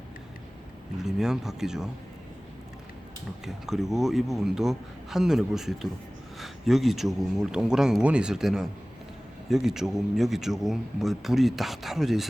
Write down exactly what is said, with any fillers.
눌리면 바뀌죠. 이렇게. 그리고 이 부분도 한눈에 볼 수 있도록 여기 조금 동그라미 원이 있을 때는 여기 조금 여기 조금 뭐 불이 딱 타로져 있어요.